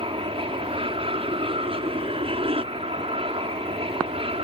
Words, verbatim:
(no speech)